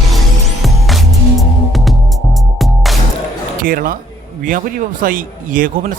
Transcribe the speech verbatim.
കേരള വ്യാപാരി വ്യവസായി ഏകോപന